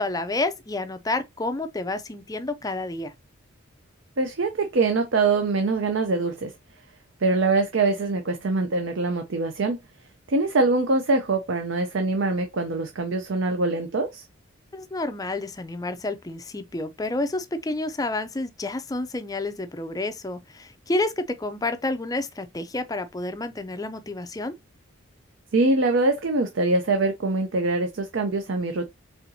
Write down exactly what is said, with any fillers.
a la vez y anotar cómo te vas sintiendo cada día. Pues fíjate que he notado menos ganas de dulces, pero la verdad es que a veces me cuesta mantener la motivación. ¿Tienes algún consejo para no desanimarme cuando los cambios son algo lentos? Es normal desanimarse al principio, pero esos pequeños avances ya son señales de progreso. ¿Quieres que te comparta alguna estrategia para poder mantener la motivación? Sí, la verdad es que me gustaría saber cómo integrar estos cambios a mi rutina